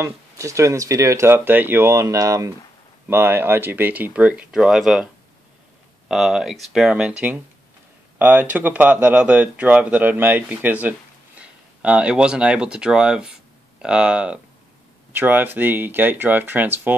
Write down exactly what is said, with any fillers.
I'm just doing this video to update you on um, my I G B T brick driver uh, experimenting. I took apart that other driver that I'd made because it uh, it wasn't able to drive uh, drive the gate drive transformer.